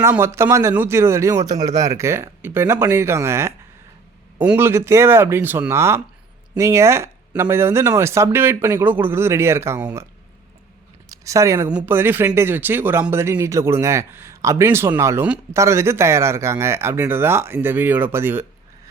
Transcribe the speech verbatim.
ஆனால் மொத்தமாக இந்த நூற்றி இருபது அடியும் ஒருத்தங்கள்ட்ட தான் இருக்குது. இப்போ என்ன பண்ணியிருக்காங்க, உங்களுக்கு தேவை அப்படின்னு சொன்னால் நீங்கள் நம்ம இதை வந்து நம்ம சப்டிவைட் பண்ணி கூட கொடுக்குறதுக்கு ரெடியாக இருக்காங்க அவங்க. சார் எனக்கு முப்பது அடி ஃப்ரண்டேஜ் வச்சு ஒரு ஐம்பது அடி நீட்டில் கொடுங்க அப்படின்னு சொன்னாலும் தரதுக்கு தயாராக இருக்காங்க அப்படின்றது தான் இந்த வீடியோட பதிவு.